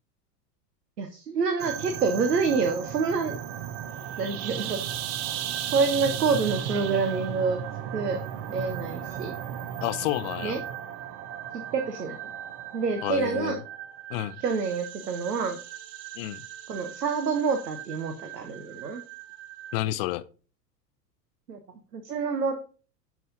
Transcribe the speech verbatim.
いや、そんなな、結構むずいんよ。そんな、なんていうの、そんな高度なプログラミングを作れないし。あ、そうなんや。ね、ちっちゃくしなきゃ。で、うちらが去年やってたのは、うん、このサーボモーターっていうモーターがあるんだよな。何それ？なんか普通のモ